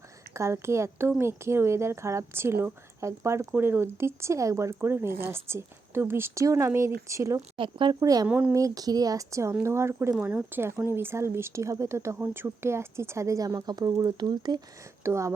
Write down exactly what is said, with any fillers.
কালকে এত মেঘের ওয়েদার খারাপ ছিল, একবার করে রোদ দিচ্ছে, একবার করে মেঘ আসছে, তো বৃষ্টিও নামিয়ে দিচ্ছিল। একবার করে এমন মেঘ ঘিরে আসছে, অন্ধকার করে মনে হচ্ছে এখনই বিশাল বৃষ্টি হবে। তো তখন ছুটে আসছি ছাদে জামা কাপড়গুলো তুলতে। তো আবার